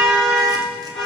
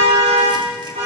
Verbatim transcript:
(no speech)